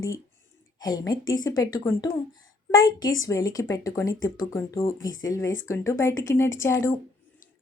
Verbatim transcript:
Helmet తీసి పెట్టుకుంటూ బైక్కి స్వేలికి పెట్టుకొని తిప్పుకుంటూ విజిల్ వేసుకుంటూ బయటికి నడిచాడు.